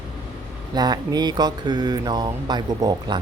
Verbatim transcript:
และนี่ก็คือน้องใบบัวบกหลัง